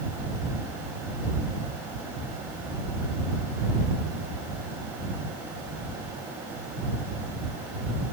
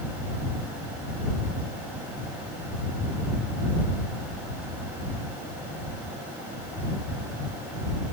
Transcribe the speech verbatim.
(no speech)